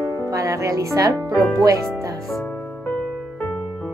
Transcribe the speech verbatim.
para realizar propuestas.